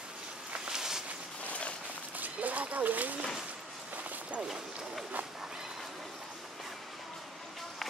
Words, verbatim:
มันได้เจ้าใหญ่เจ้าใหญ่เจ้าใหญ่